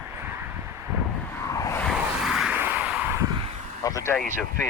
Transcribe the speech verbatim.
Of the days of fear.